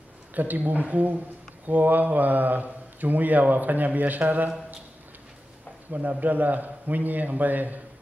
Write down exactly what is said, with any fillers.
Katibu Mkuu Mkoa wa Jumuiya ya Wafanyabiashara Bwana Abdalla Mwinyi ambaye